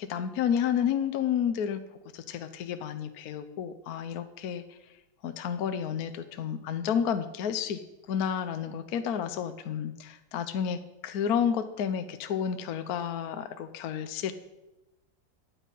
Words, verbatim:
그 남편이 하는 행동들을 보고서 제가 되게 많이 배우고 '아 이렇게 어 장거리 연애도 좀 안정감 있게 할 수 있구나.'라는 걸 깨달아서 좀 나중에 그런 것 때문에 이렇게 좋은 결과로 결실